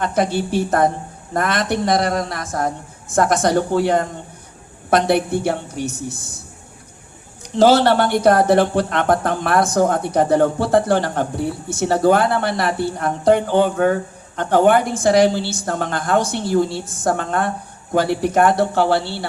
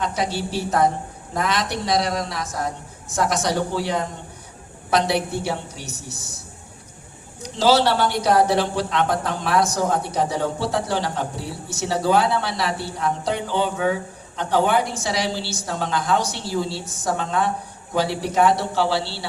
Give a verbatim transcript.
at kagipitan na ating nararanasan sa kasalukuyang pandaigdigang krisis. Noon namang ika-dalawamput apat ng Marso at ika-dalawamput tatlo ng Abril, isinagawa naman natin ang turnover at awarding ceremonies ng mga housing units sa mga kwalipikadong kawani